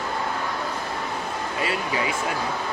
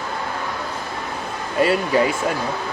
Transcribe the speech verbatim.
Ayun guys, ano